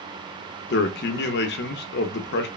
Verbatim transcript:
There are accumulations of the pressure